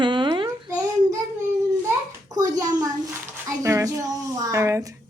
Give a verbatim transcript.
Hı? Benim de benim de kocaman ayıcığım evet. var. Evet.